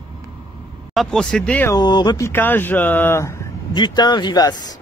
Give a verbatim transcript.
On va procéder au repiquage euh, du thym vivace.